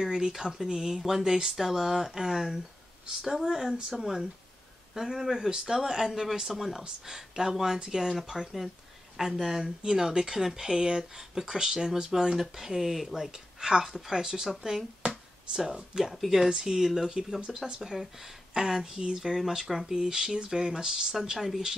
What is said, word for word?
security company. One day Stella and Stella and someone, I don't remember who, Stella and there was someone else that wanted to get an apartment, and then, you know, they couldn't pay it, but Christian was willing to pay like half the price or something. So yeah, because he low-key becomes obsessed with her, and he's very much grumpy. She's very much sunshine because she